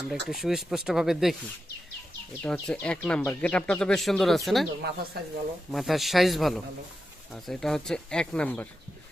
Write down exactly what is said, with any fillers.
আমরা একটু সুস্পষ্টভাবে দেখি। এটা হচ্ছে এক নাম্বার। গেটআপটা তো বেশ সুন্দর আছে না? মাথার সাইজ ভালো, মাথার সাইজ ভালো। আচ্ছা, এটা হচ্ছে এক নাম্বার।